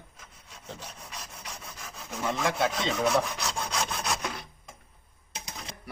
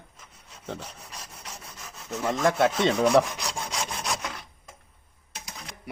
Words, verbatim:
നല്ല കട്ടിയുണ്ട് കേട്ടോ.